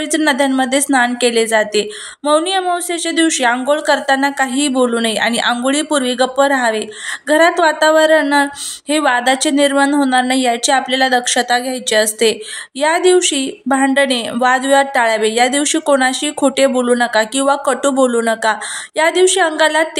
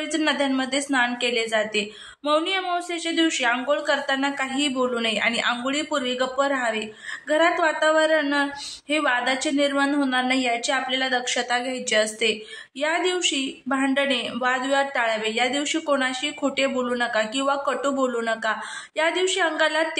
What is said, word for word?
नद्यांमध्ये स्नान केले जाते. मौनी अमावस्येच्या दिवशी आंघोळ करताना काहीही बोलू नये आणि आंघोळीपूर्वी गप्प राहावे. घरात वातावरण हे वादाचे निर्माण होणार नाही याची आपल्याला दक्षता घ्यायची असते. या दिवशी भांडणे वादविवाद टाळावे. या दिवशी कोणाशी खोटे बोलू नका किंवा कटू बोलू नका. या दिवशी अंगाला